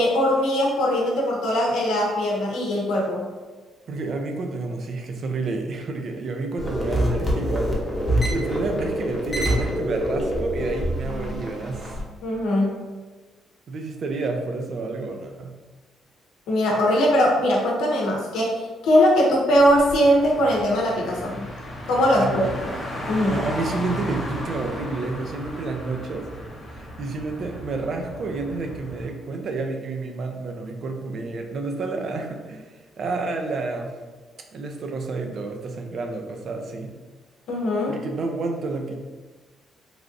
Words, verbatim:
hormigas corriéndote por toda la, en la pierna y el cuerpo. Porque a mí cuando, no sé, es que es horrible, porque yo a mí cuando me voy a hacer igual, el problema es que me tiro, me rasco y de ahí me hago heridas. Uh-huh. ¿Tú te hiciste heridas por eso o algo? No? Mira, horrible, pero mira, cuéntame más, ¿qué, qué es lo que tú peor sientes con el tema de la aplicación? ¿Cómo lo ves tú? Uh-huh. A mí simplemente me pica horrible, especialmente en las noches. Y simplemente me rasco y antes de que me dé cuenta ya mi, mi, mi mano, bueno, mi cuerpo, mi, ¿dónde está la, ah, la, el esto rosadito? Está sangrando, cosas así. Uh-huh. Porque no aguanto la pica.